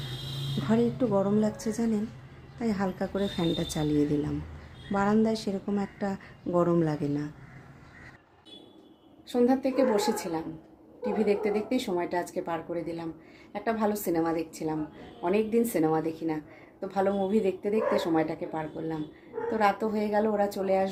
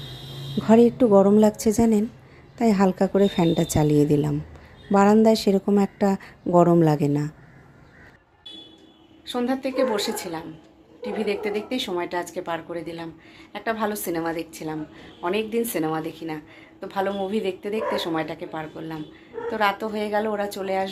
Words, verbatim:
ঘরে একটু গরম লাগছে জানেন, তাই হালকা করে ফ্যানটা চালিয়ে দিলাম। বারান্দায় সেরকম একটা গরম লাগে না। সন্ধ্যার থেকে বসেছিলাম, টিভি দেখতে দেখতেই সময়টা আজকে পার করে দিলাম। একটা ভালো সিনেমা দেখছিলাম, অনেক দিন সিনেমা দেখি না, তো ভালো মুভি দেখতে দেখতে সময়টাকে পার করলাম। তো রাতও হয়ে গেল, ওরা চলে আসবে।